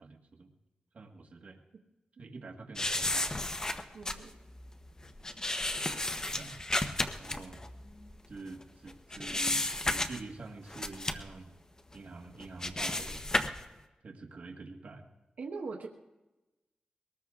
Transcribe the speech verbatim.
调整速度，分五十对，所以一百块变五十块。然后只只只距离上一次像银行银行报，这只隔一个礼拜。哎，那我就。